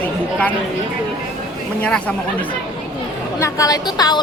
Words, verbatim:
bukan menyerah sama kondisi. Nah kalau itu tahu